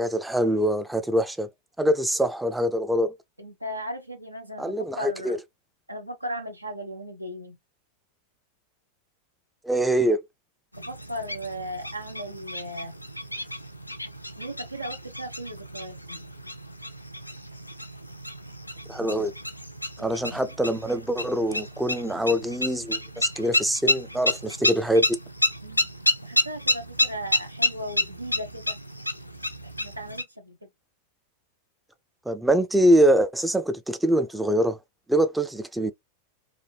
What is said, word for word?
الحاجات الحلوة والحاجات الوحشة، الحاجات الصح والحاجات الغلط، انت عارف يا دي مثلا، انا علّمنا حاجات بفكر كتير. انا بفكر اعمل حاجه اليومين الجايين. إيه هي؟ بفكر آه، اعمل آه، نوتة كده واكتب فيها كل ذكرياتي. حلو أوي، علشان حتى لمّا نكبر ونكون عواجيز وناس كبيرة في السن، نعرف نفتكر الحاجات دي. مم. بحسها تبقى فكرة حلوة وجديدة كده، ما اتعملتش قبل كده. طب ما أنتِ أساسًا كنتِ بتكتبي وأنتِ صغيرة، ليه بطّلتِ تكتبي؟